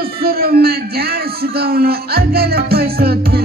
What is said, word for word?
सुरुमा जाड सुकाउनु अर्काले पैसा